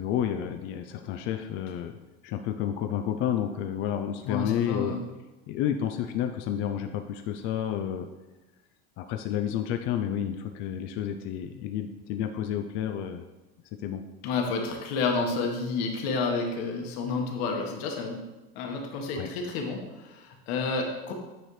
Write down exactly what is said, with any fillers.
En gros, il y a, il y a certains chefs, euh, je suis un peu comme copain-copain, donc euh, voilà, on se permet. Ouais, et, et eux, ils pensaient au final que ça me dérangeait pas plus que ça. Euh, après, c'est de la vision de chacun, mais oui, une fois que les choses étaient, étaient bien posées au clair, euh, c'était bon. Ouais, il faut être clair dans sa vie et clair avec euh, son entourage. C'est déjà c'est un, un autre conseil ouais. très très bon. Euh,